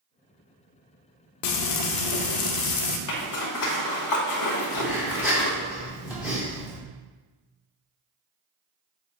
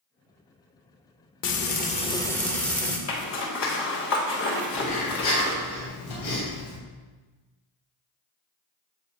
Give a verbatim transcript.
(no speech)